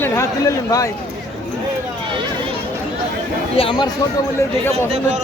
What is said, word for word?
হাত তুলে ভাই আমার ছোট বলে দেখে পছন্দ